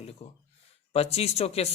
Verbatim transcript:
लिखो पच्चीस चौके